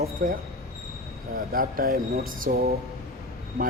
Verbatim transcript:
software. Uh, that time not so much